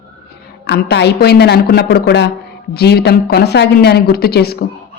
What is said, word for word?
అంతా అయిపోయిందని అనుకున్నప్పుడు కూడా జీవితం కొనసాగింది అని గుర్తు చేసుకో.